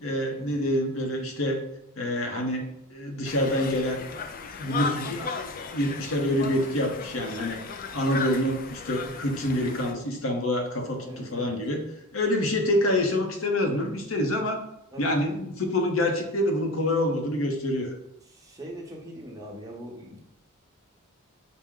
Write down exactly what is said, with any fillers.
eee, ne diyelim, böyle, işte, eee, hani, eee, dışarıdan gelen biliyorsun yetmişler öyle bir etki yapmış yani, hani, Anadolu'nun, işte, hırçın delikanlısı İstanbul'a kafa tuttu falan gibi. Öyle bir şey tekrar yaşamak istemez miyim? İsteriz ama Tabii. yani futbolun gerçekliği de bunun kolay olmadığını gösteriyor. Şey de çok iyi filmdi abi ya, bu